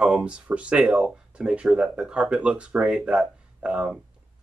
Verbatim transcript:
homes for sale to make sure that the carpet looks great, that um,